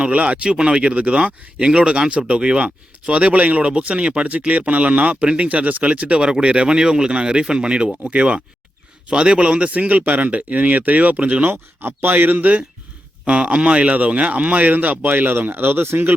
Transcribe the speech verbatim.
அவர்களை அச்சீவ் பண்ண வைக்கிறதுக்கு தான் எங்களோட கான்செப்ட். ஓகேவா? ஸோ அதே போல் எங்களோட புக்ஸை நீங்கள் படித்து கிளியர் பண்ணலன்னா பிரிண்டிங் சார்ஜஸ் கழிச்சிட்டு வரக்கூடிய ரெவன்யூவை உங்களுக்கு நாங்கள் ரீஃபண்ட் பண்ணிவிடுவோம். ஓகேவா? ஸோ அதே போல் வந்து சிங்கிள் பேரண்ட், இது நீங்கள் தெளிவாக புரிஞ்சுக்கணும். அப்பா இருந்து அம்மா இல்லாதவங்க, அம்மா இருந்து அப்பா இல்லாதவங்க, அதாவது சிங்கிள்